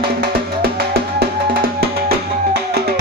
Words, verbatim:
(no speech)